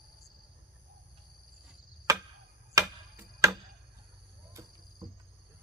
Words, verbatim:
(no speech)